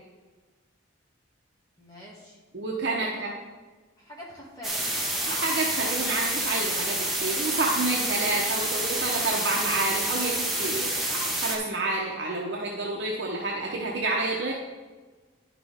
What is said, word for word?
ماشي. وكنكه حاجات خفافه، حاجات خلينا عن تتعين حاجات كتير، وطعمين ثلاثه او ثلاث اربع معالق او هيك كتير، خمس معالق على الواحد قالوا ضيف ولا حاجه، اكيد هتيجي علي ضيف.